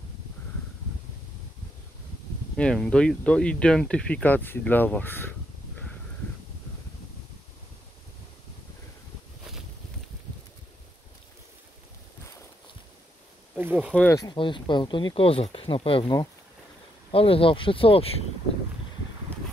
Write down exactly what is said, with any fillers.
Nie wiem, do, do identyfikacji dla was. Tego chorestwa jest pełno, to nie kozak na pewno, ale zawsze coś.